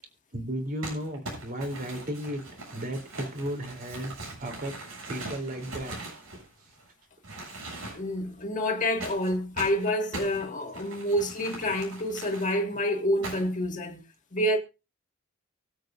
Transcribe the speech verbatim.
Did you know while writing it that it would have affect people like that? N- not at all. I was uh, mostly trying to survive my own confusion. Where